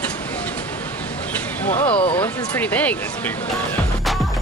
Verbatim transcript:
Whoa, this is pretty big. It's big.